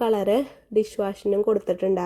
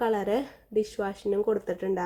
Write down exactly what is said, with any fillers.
Colour dish വാഷിനും കൊടുത്തിട്ടുണ്ട്.